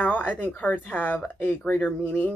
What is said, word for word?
Now I think cards have a greater meaning